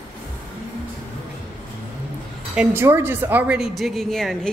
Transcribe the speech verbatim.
And George is already digging in. He